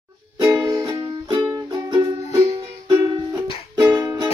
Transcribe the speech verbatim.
(no speech)